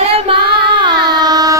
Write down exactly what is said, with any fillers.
Bye.